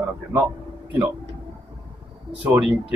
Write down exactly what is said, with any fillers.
長野県の木の少林系